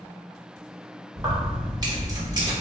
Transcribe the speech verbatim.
(no speech)